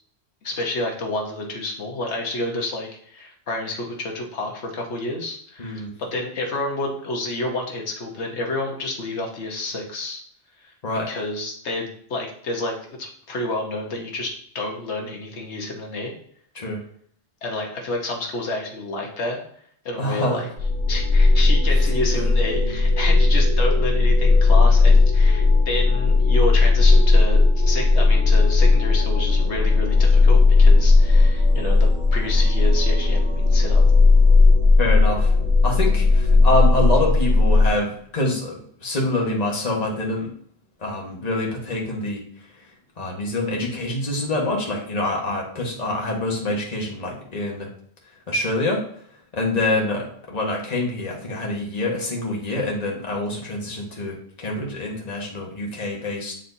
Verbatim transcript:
especially like the ones that are too small. Like I used to go to this like primary school called Churchill Park for a couple of years, mm. but then everyone would, it was the year one to eight school, but then everyone would just leave after year six. Right. Because they like, there's like, it's pretty well known that you just don't learn anything year seven and eight. True. And like, I feel like some schools actually like that in a way, oh. like you get to year seven and eight and you just don't learn anything in class, and then your transition to sec- I mean to secondary school is just really, really difficult because, you know, the previous two years you actually haven't been set up. Fair enough. I think um, a lot of people have, because similarly myself, I didn't um, really partake in the uh, New Zealand education system that much. Like, you know, I I, pers- I had most of my education like in Australia, and then uh, when I came here, I think I had a year, a single year, and then I also transitioned to Cambridge International U K based